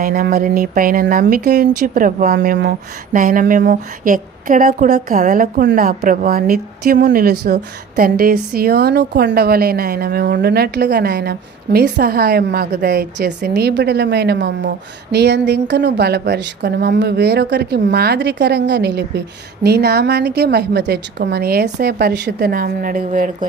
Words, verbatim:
నాయన మరి నీ పైన నమ్మిక ఉంచి ప్రభువా మేము నాయన మేము ఎక్కడా కూడా కదలకుండా ప్రభువా నిత్యము నిలుసు తండ్రి సియోను కొండవలే నాయన మేము ఉండునట్లుగా నాయన మీ సహాయం మాకు దయచేసి నీ బిడలమైన మమ్ము నీ అందు ఇంకను బలపరుచుకొని మమ్మ వేరొకరికి మాదిరికరంగా నిలిపి నీ నామానికే మహిమ తెచ్చుకోమని యేసయ్య పరిశుద్ధ నామమున అడిగి వేడుకొని